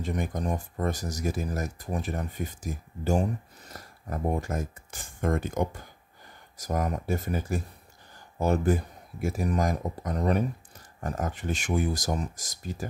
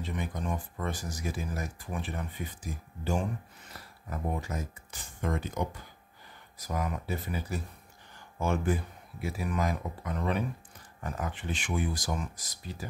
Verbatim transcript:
In Jamaica, enough persons getting like two hundred fifty down and about like thirty up. So I'm um, definitely I'll be getting mine up and running and actually show you some speed.